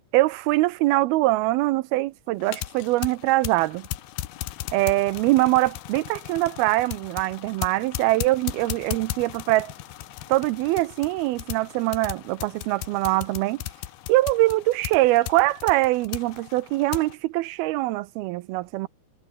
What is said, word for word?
Eu fui no final do ano, não sei se foi, do, acho que foi do ano retrasado. É, minha irmã mora bem pertinho da praia, lá em Intermares. Aí eu, eu, a gente ia pra praia todo dia, assim, e final de semana, eu passei final de semana lá também. E eu não vi muito cheia. Qual é a praia aí de uma pessoa que realmente fica cheiona, assim, no final de semana?